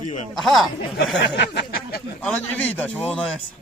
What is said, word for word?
Aha! Ale nie widać, bo ona jest